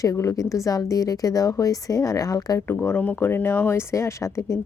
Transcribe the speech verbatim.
সেগুলো কিন্তু জাল দিয়ে রেখে দেওয়া হয়েছে আর হালকা একটু গরমও করে নেওয়া হয়েছে। আর সাথে কিন্তু